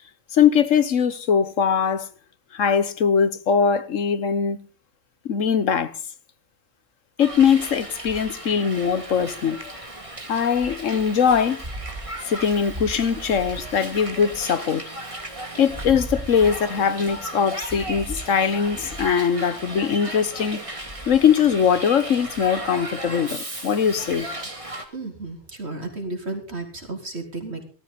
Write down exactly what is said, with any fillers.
Some cafes use sofas, high stools, or even bean bags. It makes the experience feel more personal. I enjoy sitting in cushioned chairs that give good support. It is the place that have a mix of seating stylings and that would be interesting. We can choose whatever feels more comfortable though. What do you say? Mhm, sure. I think different types of seating make